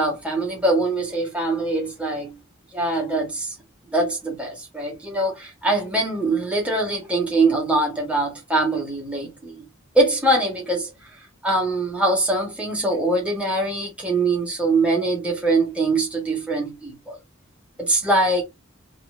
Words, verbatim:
about family, but when we say family, it's like, yeah, that's that's the best, right? You know, I've been literally thinking a lot about family lately. It's funny because um how something so ordinary can mean so many different things to different people. It's like